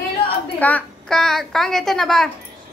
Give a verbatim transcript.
कहाँ कहाँ गए थे नबा?